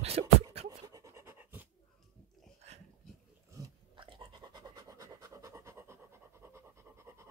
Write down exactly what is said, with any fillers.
Ada burung gagak.